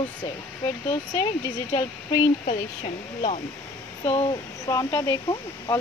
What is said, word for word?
फिरदौस digital print collection launch. सो फ्रंटटा देखो